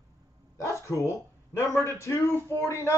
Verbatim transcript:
That's cool. Number to two forty-nine.